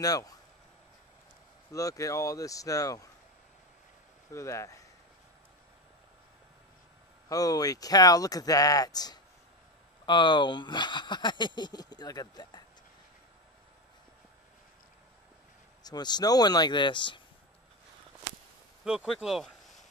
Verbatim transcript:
No. Look at all this snow. Look at that. Holy cow, look at that. Oh my, look at that. So when it's snowing like this, little quick little